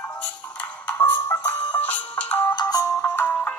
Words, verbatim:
(no speech)